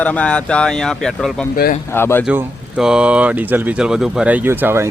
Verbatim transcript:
અમે આવ્યા હતા અહીંયા પેટ્રોલ પંપે આ બાજુ, તો ડીઝલ બીઝલ બધું ભરાઈ ગયું છે હવે.